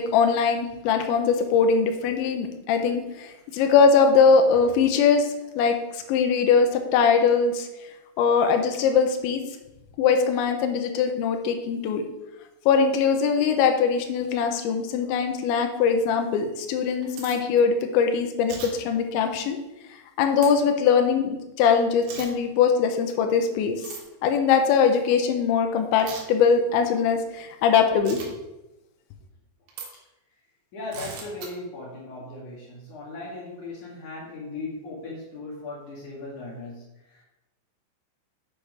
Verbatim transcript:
online platforms are supporting differently. I think it's because of the uh, features like screen readers, subtitles, or adjustable speech, voice commands, and digital note taking tool. For inclusively that traditional classrooms sometimes lack, for example, students might hear difficulties benefits from the caption, and those with learning challenges can repost lessons for their space. I think that's our education more compatible as well as adaptable. Yeah, that's a very important observation. So, online education had indeed opens door for disabled learners.